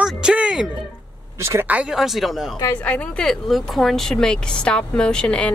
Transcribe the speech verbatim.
thirteen! Just kidding, I honestly don't know. Guys, I think that Luke Corn should make stop motion and